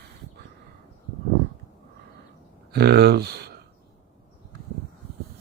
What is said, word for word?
is